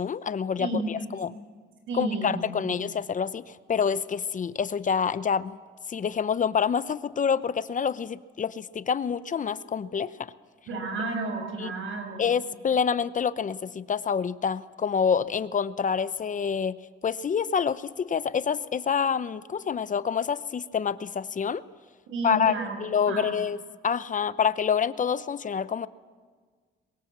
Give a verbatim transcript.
a lo mejor ya podrías Sí, como sí. comunicarte con ellos y hacerlo así, pero es que sí, eso ya ya sí dejémoslo para más a futuro, porque es una logisi logística mucho más compleja. Claro, Y claro. es plenamente lo que necesitas ahorita, como encontrar ese, pues sí, esa logística, esa esas esa, mm, ¿cómo se llama eso? Como esa sistematización Sí, para que claro. Ajá. logres ajá, para que logren todos funcionar como